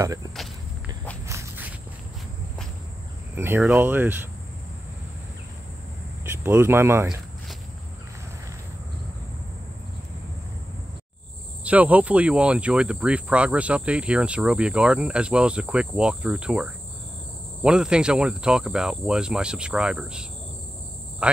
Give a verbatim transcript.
Got it. And here it all is. Just blows my mind. So hopefully you all enjoyed the brief progress update here in Serobia Garden, as well as the quick walkthrough tour. One of the things I wanted to talk about was my subscribers.